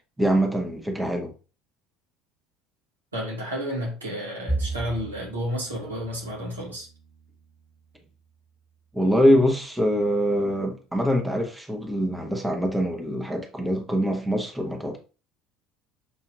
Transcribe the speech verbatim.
دي عامة فكرة حلوة. طب انت حابب انك آه، تشتغل جوه مصر ولا بره مصر بعد ما تخلص؟ والله بص، آه، عامة انت عارف شغل الهندسة عامة والحاجات الكليات القمة في مصر ما